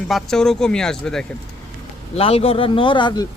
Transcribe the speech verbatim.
বাচ্চা ওরকমই আসবে। দেখেন লাল গররা নর আর